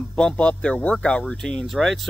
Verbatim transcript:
bump up their workout routines, right? So